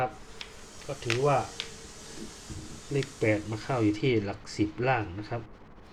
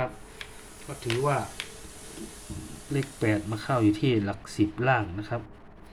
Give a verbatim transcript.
ครับก็ถือว่าเลขแปดมาเข้าอยู่ที่หลักสิบล่างนะครับ